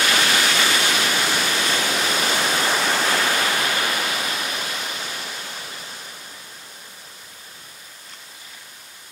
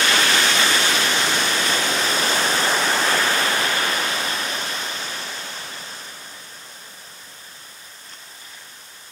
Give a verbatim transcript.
(no speech)